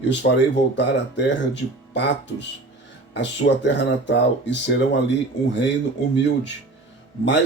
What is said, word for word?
e os farei voltar à terra de Patos, a sua terra natal, e serão ali um reino humilde, mais